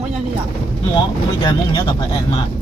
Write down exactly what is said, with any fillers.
Mua nhanh đi ạ. Mua, bây giờ mua nhớ tập phải ăn mà.